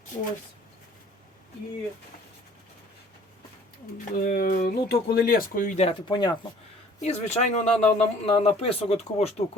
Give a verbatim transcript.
Ось. І е, ну то коли лескою йде, то понятно. І, звичайно, на, на, на, на написок от таку штуку.